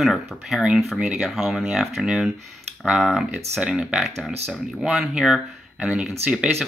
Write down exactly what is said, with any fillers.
or preparing for me to get home in the afternoon. Um, it's setting it back down to seventy-one here, and then you can see it basically